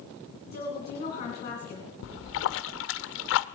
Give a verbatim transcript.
Dill will do no harm to ask him.